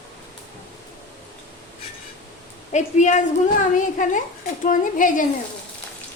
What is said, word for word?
এই পেঁয়াজগুলো আমি এখানে একটুখানি ভেজে নেব।